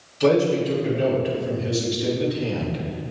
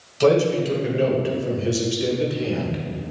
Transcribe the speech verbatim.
Fledgeby took a note from his extended hand.